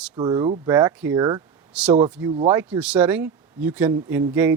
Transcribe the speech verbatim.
screw back here. So if you like your setting, you can engage